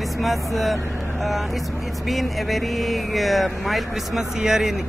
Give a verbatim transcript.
Christmas, uh, uh, it's, it's been a very uh, mild Christmas here in